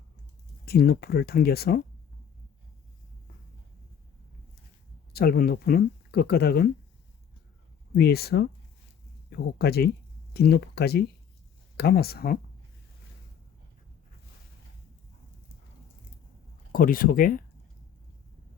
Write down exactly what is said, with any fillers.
긴 노프를 당겨서 짧은 노프는 끝가닥은 위에서 요거까지 긴 노프까지 감아서 고리 속에